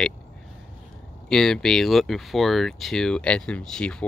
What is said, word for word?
gonna be looking forward to S M C four.